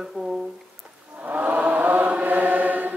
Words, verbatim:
아멘.